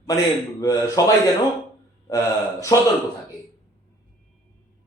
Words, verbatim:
মানে সবাই যেন সতর্ক থাকে।